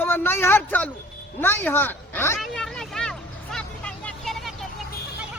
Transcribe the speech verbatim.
नहीं हार चालू नहीं हार